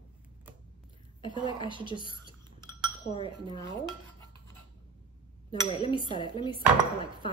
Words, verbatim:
I feel like I should just pour it now. No, wait, let me set it. Let me set it for like five